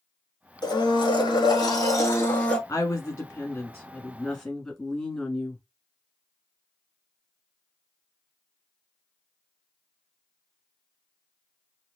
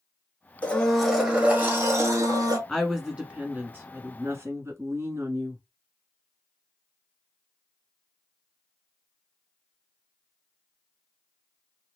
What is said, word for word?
I was the dependent. I did nothing but lean on you.